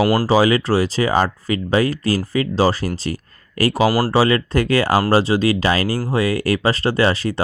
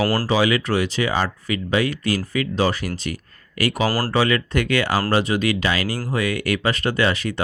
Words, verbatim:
Common toilet রয়েছে আট feet by তিন ফিট দশ ইঞ্চি। এই কমন টয়লেট থেকে আমরা যদি ডাইনিং হয়ে এই পাশটাতে আসি